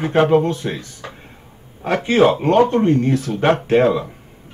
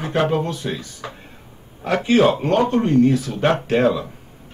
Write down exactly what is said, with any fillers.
explicar para vocês. Aqui, ó, logo no início da tela,